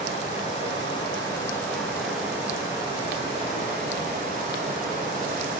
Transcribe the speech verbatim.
(no speech)